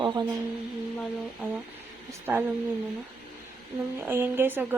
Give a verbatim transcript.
ako ng malo, ano, basta alam nyo na, no? Alam nyo, ayan guys,